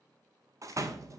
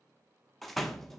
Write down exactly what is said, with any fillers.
(no speech)